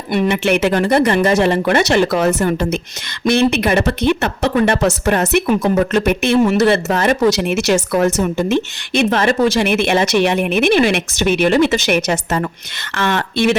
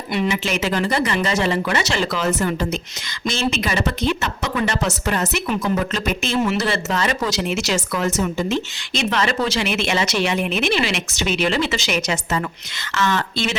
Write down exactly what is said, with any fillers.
ఉన్నట్లయితే కనుక గంగాజలం కూడా చల్లుకోవాల్సి ఉంటుంది. మీ ఇంటి గడపకి తప్పకుండా పసుపు రాసి కుంకుమ బొట్లు పెట్టి ముందుగా ద్వార పూజ అనేది చేసుకోవాల్సి ఉంటుంది. ఈ ద్వార పూజ అనేది ఎలా చేయాలి అనేది నేను నెక్స్ట్ వీడియోలో మీతో షేర్ చేస్తాను. ఈ